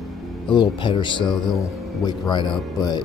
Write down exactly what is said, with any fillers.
a little pet or so, they'll wake right up, but